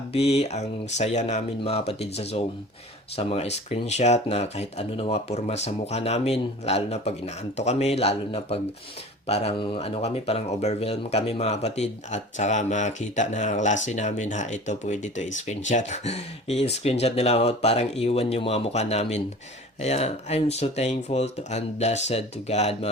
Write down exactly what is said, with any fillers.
Grabe ang saya namin mga kapatid sa Zoom. Sa mga screenshot na kahit ano na mga forma sa mukha namin. Lalo na pag inaanto kami, lalo na pag parang ano kami, parang overwhelmed kami mga kapatid. At saka makita na klase namin, ha, ito pwede ito i-screenshot. I-screenshot nila ako, parang iwan yung mga mukha namin. Kaya I'm so thankful to and blessed to God.